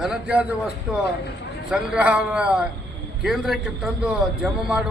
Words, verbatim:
ಘನತ್ಯಾಜ್ಯ ವಸ್ತು ಸಂಗ್ರಹಾಲಯ ಕೇಂದ್ರಕ್ಕೆ ತಂದು ಜಮಾ ಮಾಡುವ